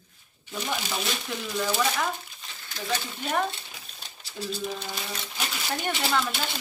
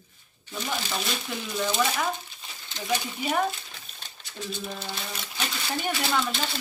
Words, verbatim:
يلا طولت الورقه، لزقت فيها الحته الثانيه زي ما عملناها